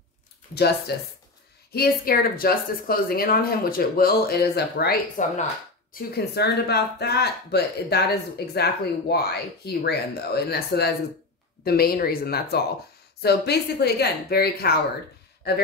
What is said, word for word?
Justice. He is scared of justice closing in on him, which it will. It is upright, so I'm not too concerned about that. But that is exactly why he ran, though. And that's, so that is the main reason, that's all. So basically, again, very coward.